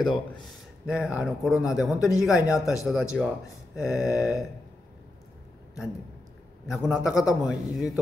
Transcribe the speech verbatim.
けど、ね、あのコロナで本当に被害に遭った人たちは、えー、何亡くなった方もいると